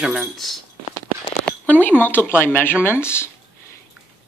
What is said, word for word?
Measurements. When we multiply measurements,